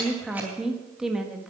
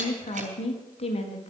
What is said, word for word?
Aiutarmi? Dimmi, ha detto.